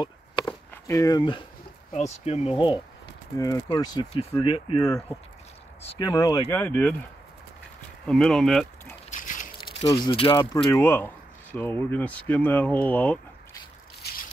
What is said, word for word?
and I'll skim the hole. And of course, if you forget your skimmer like I did, a minnow net does the job pretty well. So we're going to skim that hole out.